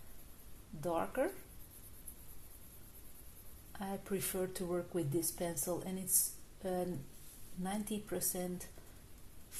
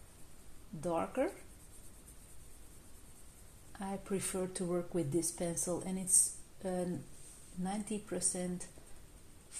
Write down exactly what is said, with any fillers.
darker. I prefer to work with this pencil, and it's uh, ninety percent